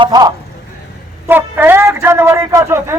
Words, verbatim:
था। तो एक जनवरी का जो दिन